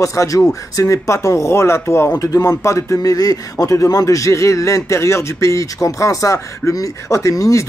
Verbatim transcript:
Radio, ce n'est pas ton rôle à toi. On te demande pas de te mêler, on te demande de gérer l'intérieur du pays. Tu comprends ça? Le, oh, t'es ministre